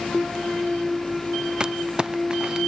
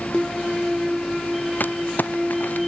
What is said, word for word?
(no speech)